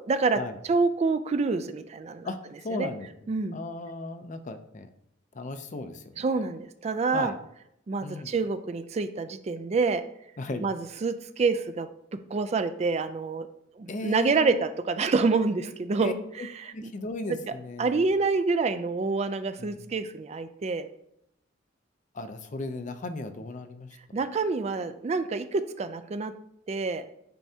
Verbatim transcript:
だからはい。長考クルーズみたいなんだったんあ、ですよね。そうなんですね。うん。ああ、なんかね、楽しそうですよね。そうなんです。ただ、はい。まず中うん。国に着いた時点で、はい。まずスーツケースがぶっ壊されて、あの、投げられええ。たとかだと思うんですけえ、ど、ひどいでなんかすね。ありえないぐらいの大穴がスーツうん。ケースに開いて、あら、それで中身はどうなりました？中身はなんかいくつかなくなって